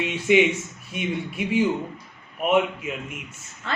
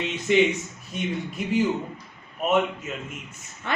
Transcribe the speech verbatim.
He says He will give you all your needs.